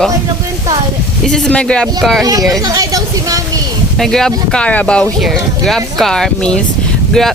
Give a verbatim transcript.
This is my grab car here. My grab Carabao here. Grab car means grab